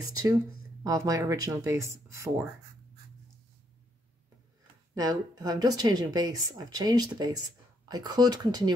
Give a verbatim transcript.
two of my original base four. Now, if I'm just changing base, I've changed the base. I could continue